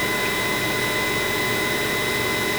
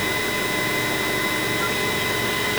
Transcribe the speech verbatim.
(no speech)